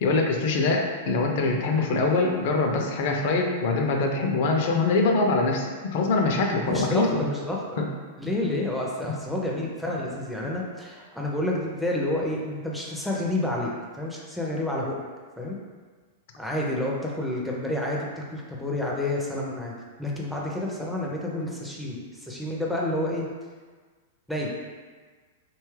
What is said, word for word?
يقول لك السوشي ده لو أنت مش بتحبه في الأول جرّب بس حاجة fried وبعدين بعدها تحبه، وأنا مش هو أنا ليه باضغط على نفسي؟ خلاص ما أنا مش هاكله خلاص مش ضغط، هاكله. مش ضغط. ليه، ليه؟ هو أصل أصل هو جميل فعلًا لذيذ، يعني أنا أنا باقول لك ده ده اللي هو إيه، أنت مش هتحسّها غريبة عليك، فاهم، مش هتحسّها غريبة على بُقّك، فاهم، عادي اللي هو بتاكل جمبري عادي، بتاكل كابوريا عادية سلمون عادي، لكن بعد كده بصراحة أنا بقيت آكل الساشيمي، الساشيمي ده بقى اللي هو إيه، ني.